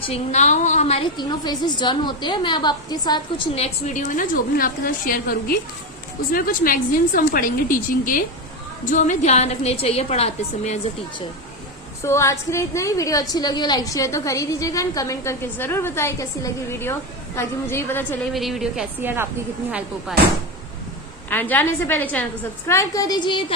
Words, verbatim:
Now हमारे तीनों faces done होते हैं। मैं अब आपके साथ कुछ नेक्स्ट वीडियो में ना जो भी मैं आपके साथ शेयर करूंगी उसमें कुछ मैगजीन्स हम पढ़ेंगे टीचिंग के, जो हमें ध्यान रखने चाहिए पढ़ाते समय as a teacher. So so, आज के लिए इतना ही। वीडियो अच्छी लगी हो लाइक शेयर तो कर ही दीजिएगा एंड कमेंट करके जरूर बताएं कैसी लगी वीडियो, ताकि मुझे भी पता चले मेरी वीडियो कैसी है और आपकी कितनी हेल्प हो पाए। एंड जाने से पहले चैनल को सब्सक्राइब कर दीजिए।